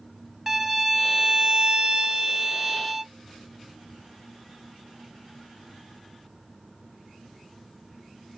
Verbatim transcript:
(no speech)